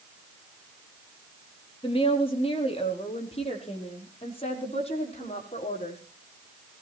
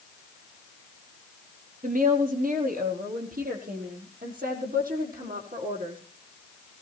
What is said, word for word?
The meal was nearly over when Peter came in, and said the butcher had come up for order.